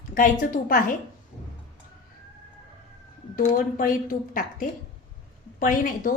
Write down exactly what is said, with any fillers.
गाईचं तूप आहे, दोन पळी तूप टाकते, पळी नाही दोन